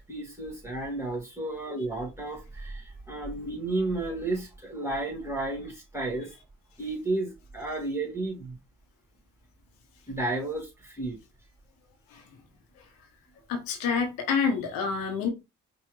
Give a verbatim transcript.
pieces and also a lot of uh, minimalist line drawing styles. It is a really diverse field. Abstract and uh,